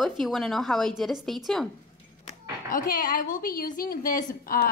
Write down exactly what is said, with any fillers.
If you want to know how I did it, stay tuned. Okay, I will be using this uh